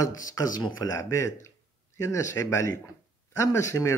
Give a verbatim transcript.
تقزموا في العباد يا ناس عيب عليكم. اما سمير